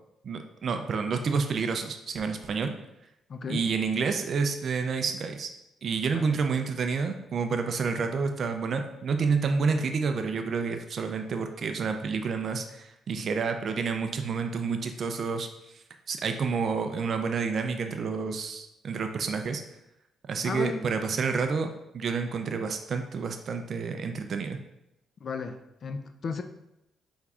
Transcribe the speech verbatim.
No, no, perdón, Dos tipos peligrosos, se llama en español. Ok. Y en inglés es The Nice Guys. Y yo la encontré muy entretenida, como para pasar el rato, está buena. No tiene tan buena crítica, pero yo creo que es solamente porque es una película más ligera, pero tiene muchos momentos muy chistosos. Hay como una buena dinámica entre los, entre los personajes. Así Ah, que bueno. para pasar el rato, yo la encontré bastante, bastante entretenida. Vale. Entonces,